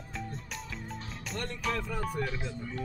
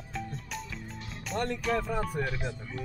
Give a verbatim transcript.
Маленькая Франция, ребята.